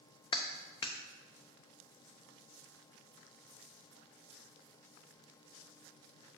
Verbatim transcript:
(no speech)